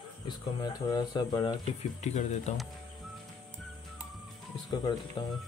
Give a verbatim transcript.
इसको मैं थोड़ा सा बढ़ा के फिफ्टी कर देता हूँ, इसको कर देता हूँ